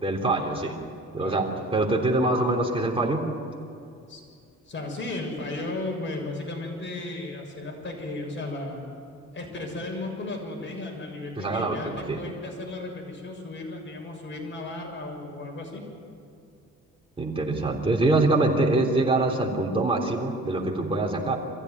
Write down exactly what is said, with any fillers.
Del fallo, sí. O sea, pero ¿tú entiendes más o menos qué es el fallo? O sea, sí, el fallo, pues básicamente hacer hasta que, o sea, la, estresar el músculo, como te diga, al nivel de que ya después de hacer la repetición, subir, digamos, subir una barra o, o algo así. Interesante. Sí, básicamente es llegar hasta el punto máximo de lo que tú puedas sacar.